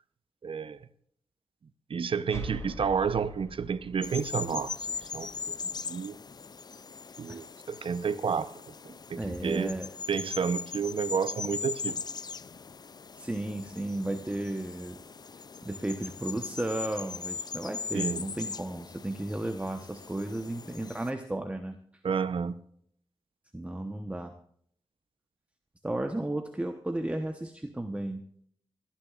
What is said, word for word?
É, e você tem que... Star Wars é um filme que você tem que ver pensando, ó, isso é um filme de setenta e quatro. Você tem que ver é... pensando que o negócio é muito ativo. Sim, sim, vai ter defeito de produção, vai, vai ter, sim. Não tem como. Você tem que relevar essas coisas e entrar na história, né? Uhum. Senão não dá. Star Wars é um outro que eu poderia reassistir também.